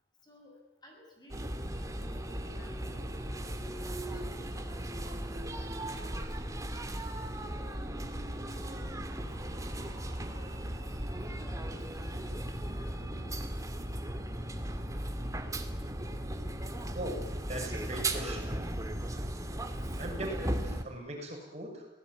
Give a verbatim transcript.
So I was reading about artificial intelligence recently, and it got me thinking about how much technology is changing the way we work and live. What do you think about A I? Oh, that's a great question. Very good question. I'm getting a mix of both.